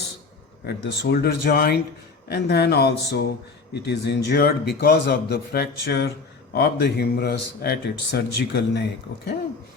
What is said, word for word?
at the shoulder joint, and then also it is injured because of the fracture of the humerus at its surgical neck. Okay.